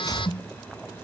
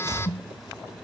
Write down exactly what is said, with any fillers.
(no speech)